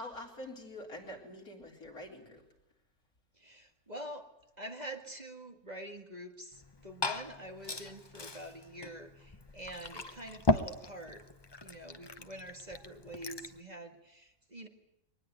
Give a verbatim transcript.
How often do you end up meeting with your writing group? Well, I've had two writing groups. The one I was in for about a year, and it kind of fell apart. You know, we went our separate ways. We had, you know,